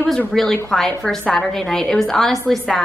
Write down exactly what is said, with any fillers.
It was really quiet for a Saturday night. It was honestly sad.